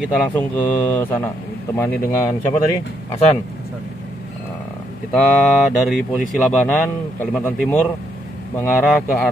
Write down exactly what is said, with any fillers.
Kita langsung ke sana, temani dengan siapa tadi? Hasan. Hasan. Nah, kita dari posisi Labanan, Kalimantan Timur, mengarah ke arah